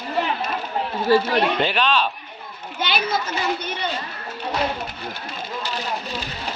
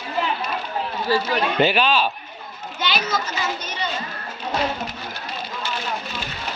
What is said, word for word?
ಬೇಗ